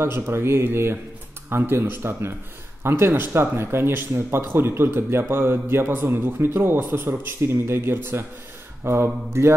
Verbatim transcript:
Также проверили антенну штатную. Антенна штатная, конечно, подходит только для диапазона двухметрового, сто сорок четыре мегагерца. Для